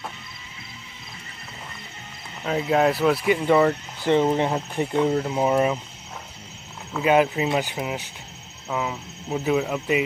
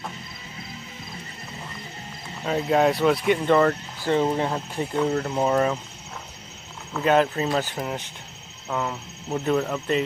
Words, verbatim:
Alright guys, well it's getting dark, so we're going to have to take over tomorrow. We got it pretty much finished. Um, we'll do an update